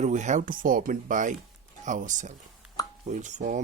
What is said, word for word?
we have to form it by ourselves. We will form